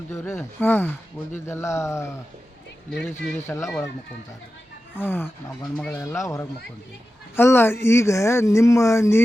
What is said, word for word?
ದೇವ್ರಿ ಹಾಂ ಉಳಿದಿದ್ದೆಲ್ಲ ಲೇಡೀಸ್ ಗೀಡೀಸ್ ಎಲ್ಲ ಒಳಗೆ ಮಕ್ಕೊಂತಾರೆ ಹಾಂ ನಾವು ಗಂಡು ಮಗಳೆಲ್ಲ ಹೊರಗೆ ಮಕ್ಕೊಂತೀವಿ. ಅಲ್ಲ ಈಗ ನಿಮ್ಮ